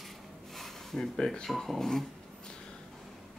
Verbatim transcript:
Maybe back to home.